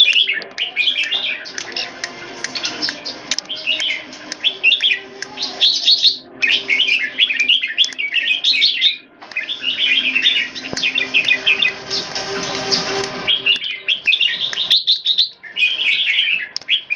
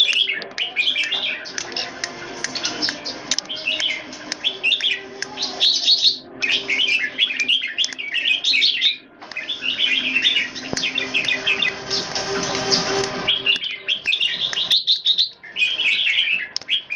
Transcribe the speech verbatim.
(no speech)